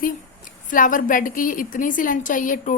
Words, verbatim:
Flower bread की इतनी C length चाहिए।